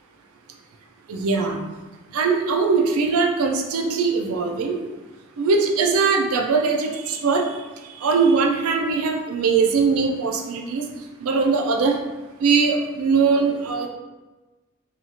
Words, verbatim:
Yeah, and our material are constantly evolving, which is a double-edged sword. On one hand, we have amazing new possibilities, but on the other, we know uh,